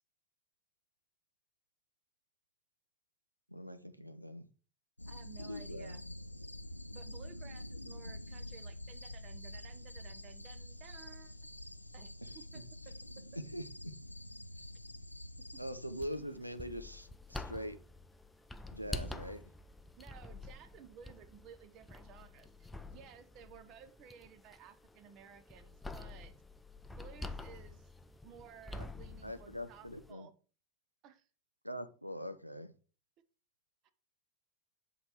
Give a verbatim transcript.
What am I thinking of then? I have no bluegrass. idea. But bluegrass is more country, like dun dun dun dun dun dun dun dun dun dun. Oh, so blues is mainly just straight jazz, right? No, jazz and blues are completely different genres. Yes, they were both created by African Americans, but blues is more leaning I towards gospel. Gospel, okay.